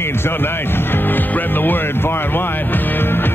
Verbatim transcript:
So nice. Spreading the word far and wide.